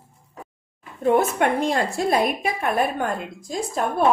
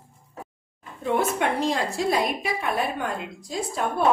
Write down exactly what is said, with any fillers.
Roast பண்ணியாச்சு. லைட்டா colour மாறிடுச்சு. ஸ்டவ்